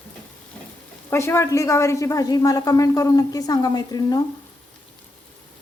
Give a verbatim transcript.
कशी वाटली गवारीची भाजी मला कमेंट करून नक्की सांगा मैत्रिणींनो.